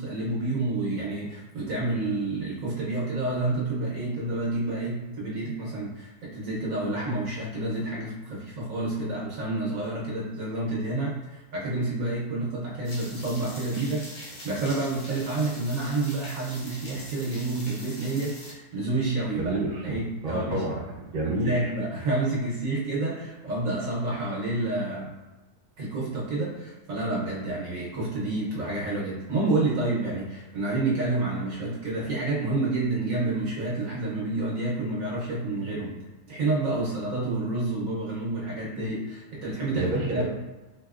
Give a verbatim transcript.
تقلّبوا بيهم ويعني وتعمل الكفتة بيها وكده، والّا أنت تقول بقى إيه، تبدأ بقى تجيب بقى إيه، في بين إيدك مثلًا حتّة زيت كده أو لحمة وشّها كده زيت، حاجة خفيفة خالص كده أو سمنة صغيّرة كده زي نظام تدهنها، بعد كده تمسك بقى إيه كل قطعة كده تبدأ تصبّع كده بإيدك. بس أنا بقى مختلف عنك إن أنا عندي بقى حبّة سياح كده جايين في البيت ليّا لزوم الشوي بقى، جميل. إيه، آه آه طبعًا، جميل. فنان بقى أمسك السيخ كده وأبدأ أصبّع حواليه ال الكفتة وكده. فلا، لأ بجد يعني الكفتة دي بتبقى حاجة حلوة جدًا. المهم قُل لي طيب، يعني كنا قاعدين نتكلم عن المشويات وكده، في حاجات مهمة جدًا جنب المشويات الواحد لمّا بييجي يقعد ياكل ما بيعرفش ياكل من غيرهم، الطحينات بقى والسلطات والرز وبابا غنوج والحاجات ديّة، أنت بتحب يا تاكل كده؟ باشا